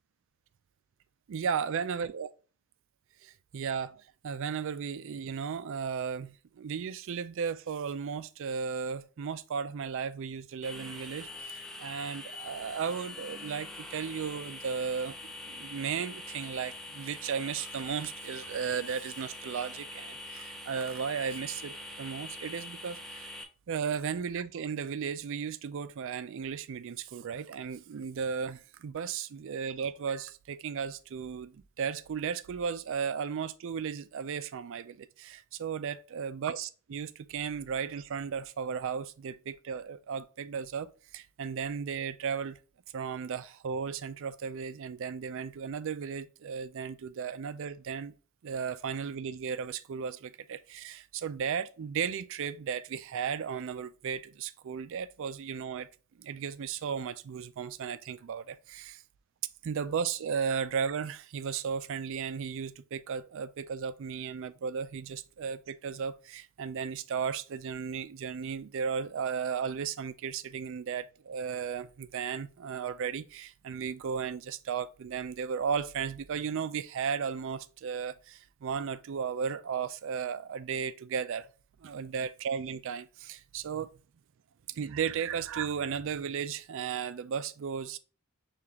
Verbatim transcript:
Yeah, whenever yeah, uh, whenever we, you know, uh, we used to live there for almost uh, most part of my life. We used to live in village, and uh, I would like to tell you the main thing, like which I miss the most, is uh, that is nostalgic, and uh, why I miss it the most. It is because uh, when we lived in the village, we used to go to an English medium school, right? And the bus uh, that was taking us to that school, that school was uh, almost two villages away from my village. So that uh, bus used to came right in front of our house. They picked uh, uh, picked us up, and then they traveled from the whole center of the village, and then they went to another village, uh, then to the another, then the final village where our school was located. So that daily trip that we had on our way to the school, that was, you know, it it gives me so much goosebumps when I think about it. The bus uh, driver, he was so friendly, and he used to pick us uh, pick us up, me and my brother. He just uh, picked us up, and then he starts the journey journey. There are uh, always some kids sitting in that uh, van uh, already, and we go and just talk to them. They were all friends, because you know we had almost uh, one or two hour of uh, a day together, uh, that traveling time. So they take us to another village. Uh, the bus goes